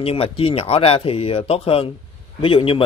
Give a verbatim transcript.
nhưng mà chia nhỏ ra thì tốt hơn. Ví dụ như mình